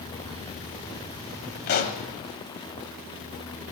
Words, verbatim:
(no speech)